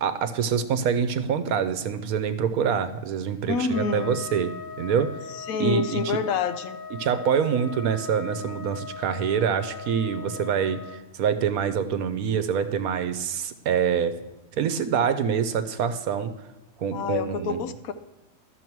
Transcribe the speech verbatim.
a- as pessoas conseguem te encontrar, às vezes você não precisa nem procurar, às vezes o emprego chega até Uhum. você, entendeu? Sim, E, e sim, te, verdade. e te apoio muito nessa, nessa mudança de carreira. Acho que você vai, você vai ter mais autonomia, você vai ter mais é, felicidade mesmo, satisfação com, Ah, é o que eu tô com, buscando.